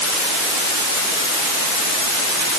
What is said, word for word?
(no speech)